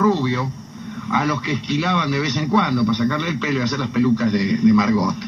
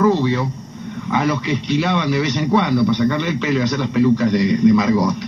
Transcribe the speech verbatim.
rubio a los que estilaban de vez en cuando para sacarle el pelo y hacer las pelucas de, de Margot.